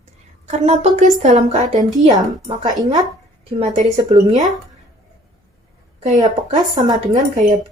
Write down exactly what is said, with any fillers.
Karena Peges dalam keadaan diam, maka ingat di materi sebelumnya, gaya Pegas sama dengan gaya